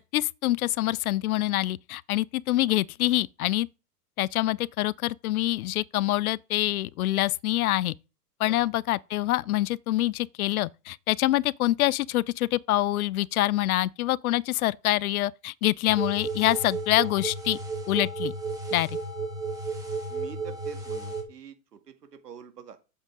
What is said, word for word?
तीच तुमच्यासमोर संधी म्हणून आली आणि ती तुम्ही घेतलीही आणि त्याच्यामध्ये खरोखर तुम्ही जे कमवलं ते उल्हासनीय आहे. पण बघा तेव्हा म्हणजे तुम्ही जे केलं त्याच्यामध्ये कोणते असे छोटे-छोटे पाऊल, विचार म्हणा किंवा कोणाचे सहकार्य घेतल्यामुळे ह्या सगळ्या गोष्टी उलटली डायरेक्ट? मी तर तेच म्हणणार की छोटे छोटे पाऊल बघा.